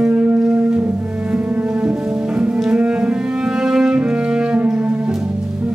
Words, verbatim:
(no speech)